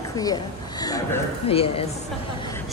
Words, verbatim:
clear. Yes.